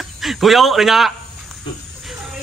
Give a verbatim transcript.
Tuyul dengar.